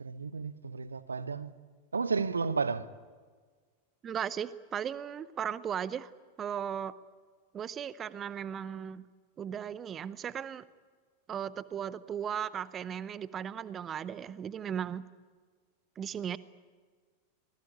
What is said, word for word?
Keren juga nih pemerintah Padang. Kamu sering pulang ke Padang? Enggak sih, paling orang tua aja. Kalau gue sih karena memang udah ini ya, maksudnya kan eh, tetua-tetua, kakek nenek di Padang kan udah nggak ada ya. Jadi memang di sini aja.